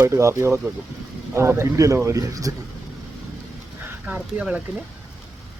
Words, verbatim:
കാർത്തിക വിളക്ക് വെക്കും. പിണ്ടിയെല്ലാം റെഡി ആയിട്ട് കാർത്തിക വിളക്കിന്